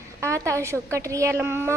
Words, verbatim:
Ata Ashok Katriyalama